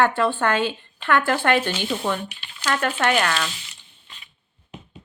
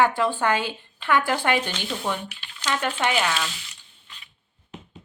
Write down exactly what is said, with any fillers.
ถ้าเจ้าไซส์ถ้าเจ้าไซส์ตัวนี้ทุกคนถ้าเจ้าไซส์อ่า